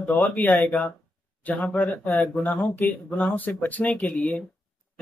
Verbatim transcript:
दौर भी आएगा जहां पर गुनाहों के गुनाहों से बचने के लिए